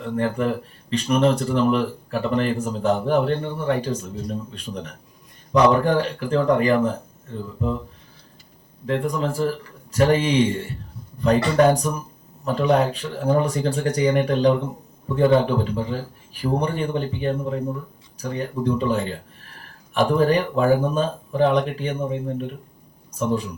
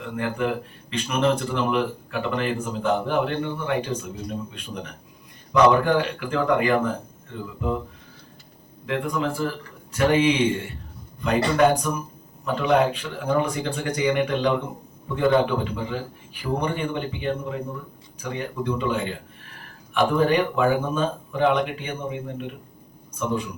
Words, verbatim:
നേരത്തെ വിഷ്ണുവിനെ വെച്ചിട്ട് നമ്മൾ കട്ടപ്പന ചെയ്യുന്ന സമയത്ത് അത് അവർ തന്നെ റൈറ്റേഴ്സ് വിഷ്ണു വിഷ്ണു തന്നെ. അപ്പോൾ അവർക്ക് കൃത്യമായിട്ട് അറിയാവുന്ന ഒരു ഇപ്പോൾ ഇദ്ദേഹത്തെ സംബന്ധിച്ച് ചില ഈ ഫൈറ്റും ഡാൻസും മറ്റുള്ള ആക്ഷൻ അങ്ങനെയുള്ള സീക്വൻസ് ഒക്കെ ചെയ്യാനായിട്ട് എല്ലാവർക്കും പുതിയ ഒരാൾക്ക് പറ്റും. പക്ഷേ ഹ്യൂമർ ചെയ്ത് ഫലിപ്പിക്കുക എന്ന് പറയുന്നത് ചെറിയ ബുദ്ധിമുട്ടുള്ള കാര്യമാണ്. അതുവരെ വഴങ്ങുന്ന ഒരാളെ കിട്ടിയെന്ന് പറയുന്നതിൻ്റെ ഒരു സന്തോഷമുണ്ട്.